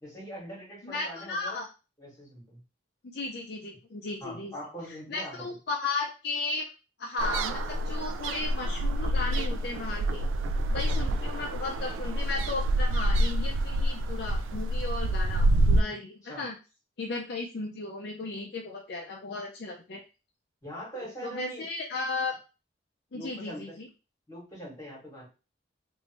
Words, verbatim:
जैसे ये अंडररेटेड मैं तो गाने हो गए, ना वैसे सिंपल। जी, जी, जी, जी। जी, जी, हाँ, जी, आप जी। कौन सुनती हैं? मैं आप तो बताइए। बाहर के हाँ, मतलब जो थोड़े मशहूर गाने होते हैं बाहर के, वही सुनती हूँ, मैं बहुत कम सुनती हूँ। मैं तो अपना हाँ, इंडियन में ही पूरा मूवी और गाना पूरा ही अच्छा। इधर का ही सुनती हूँ। मेरे को यहीं के बहुत प्यारा बहुत अच्छे लगते हैं। यहाँ तो ऐसा है तो ना कि वैसे अ, लूप जी, पे जी, जी, चलते हैं, जी। लूप पे चलते हैं यहाँ पे गाने।